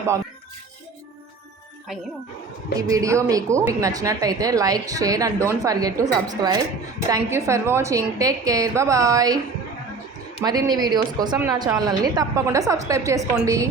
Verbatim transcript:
ఈ వీడియో మీకు మీకు నచ్చినట్టయితే like, share and don't forget to subscribe. Thank you for watching. Take care. Bye. మరిన్ని వీడియోస్ కోసం నా ఛానల్ని తప్పకుండా సబ్స్క్రైబ్ చేసుకోండి.